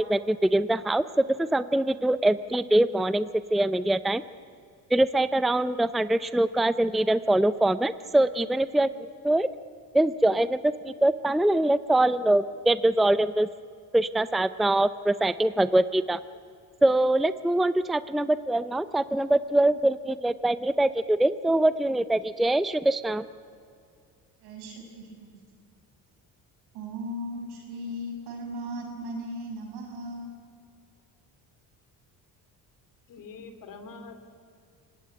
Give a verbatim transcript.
when we begin the house. So this is something we do every day, morning six A M India time. We recite around one hundred shlokas in lead and follow format. So even if you are new to it, just join in the speakers panel and let's all uh, get dissolved in this Krishna sadhana of reciting Bhagavad Gita. So let's move on to chapter number twelve now. Chapter number twelve will be led by Neetaji today. So over to you, Neetaji. Jai Shri Krishna. Jai Shri Om Shri Paramatmane Namaha. Shri Paramatmane